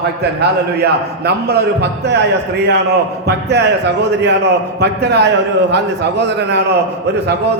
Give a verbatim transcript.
ഭക്തൻ. ഹല്ലേലൂയ. നമ്മളൊരു ഭക്തയായ സ്ത്രീയാണോ, ഭക്തയായ സഹോദരിയാണോ, ഭക്തനായ ഒരു സഹോദരനാണോ, ഒരു സഹോദര